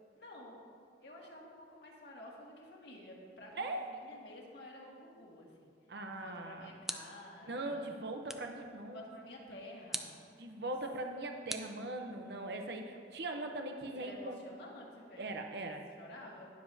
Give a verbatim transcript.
Não, eu achava um pouco mais farofa do que família. Pra mim, é? família mesmo era o Gugu, assim. Ah. Pra minha casa. Não, de volta pra minha... Não, volta pra minha terra. De volta pra minha terra, mano. Não, essa aí... Tinha uma também que... Era emocionante, velho. Era, era.